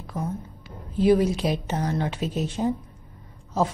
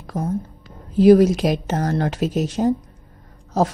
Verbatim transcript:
dot com, you will get the notification of